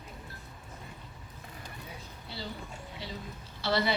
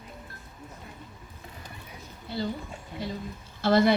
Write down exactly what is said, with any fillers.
hello hello आवाज